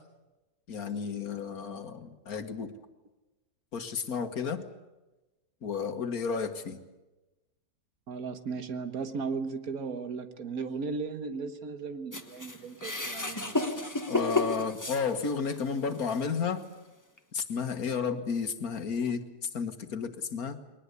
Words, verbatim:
يعني آه، هيعجبوك. خش اسمعه كده وقول لي ايه رأيك فيه. خلاص ماشي، انا بسمع ويجز كده واقول لك إن الاغنيه اللي اللي لسه نازله من الاسبوعين اللي انت قلت لي عليهم دول. اه آه، وفي اغنية كمان برضو عاملها، اسمها ايه يا ربي، اسمها ايه، استنى افتكر لك اسمها.